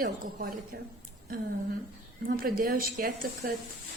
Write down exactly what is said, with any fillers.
alkoholikė. Man pradėjo aiškėti, kad